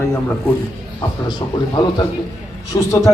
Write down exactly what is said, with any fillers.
আমরা করি। আপনারা সকলে ভালো থাকবেন, সুস্থ থাকবেন।